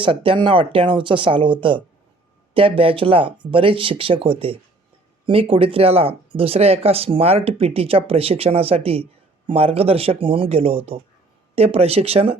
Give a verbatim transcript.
सत्त्याण्णव अठ्ठ्याण्णवचं साल होतं. त्या बॅचला बरेच शिक्षक होते. मी कुडित्र्याला दुसऱ्या एका स्मार्ट पी टीच्या प्रशिक्षणासाठी मार्गदर्शक म्हणून गेलो होतो. ते प्रशिक्षण